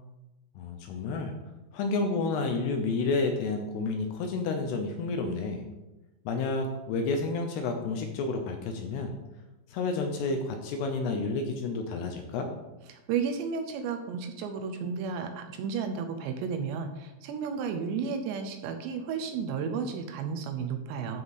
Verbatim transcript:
아, 정말? 환경보호나 인류 미래에 대한 고민이 커진다는 점이 흥미롭네. 만약 외계 생명체가 공식적으로 밝혀지면 사회 전체의 가치관이나 윤리 기준도 달라질까? 외계 생명체가 공식적으로 존재하, 존재한다고 발표되면 생명과 윤리에 대한 시각이 훨씬 넓어질 가능성이 높아요.